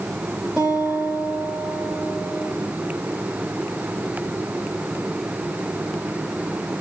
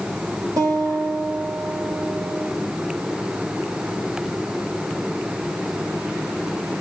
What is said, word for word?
(no speech)